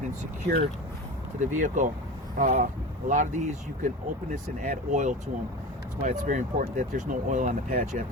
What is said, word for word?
and secure to the vehicle. Uh, a lot of these you can open this and add oil to them. That's why it's very important that there's no oil on the pad yet.